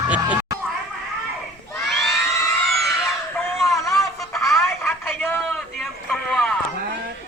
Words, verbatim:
ตัวรอบสุดท้ายชักเขยื้อเตรียมตัว